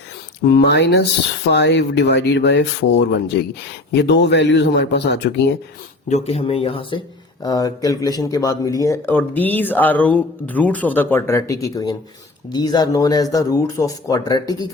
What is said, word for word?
Minus five divided by four बन जाएगी। ये दो वैल्यूज हमारे पास आ चुकी हैं जो कि हमें यहाँ से कैलकुलेशन uh, के बाद मिली हैं, और these are roots of the quadratic equation, these are known as the roots of quadratic